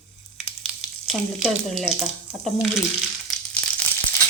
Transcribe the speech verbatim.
चांगलं तळतळलं आता आता मोहरी